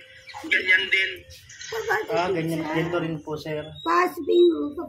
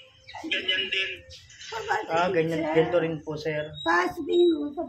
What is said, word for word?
Ganyan din. Ah, ganyan, ganito rin po, sir. Pass mo.